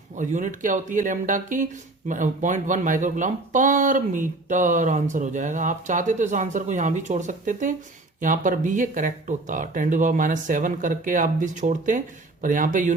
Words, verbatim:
और यूनिट क्या होती है लैम्डा की, पॉइंट वन माइक्रोकूलम पर मीटर आंसर हो जाएगा। आप चाहते तो इस आंसर को यहाँ भी छोड़ सकते थे, यहाँ पर भी ये करेक्ट होता, ten to the power minus seven करके आप भी छोड़ते, पर यहाँ पे